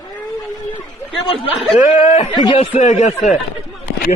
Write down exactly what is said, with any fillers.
গেছে গেছে